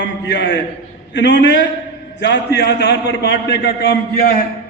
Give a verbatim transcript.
काम किया है। इन्होंने जाति आधार पर बांटने का काम किया है।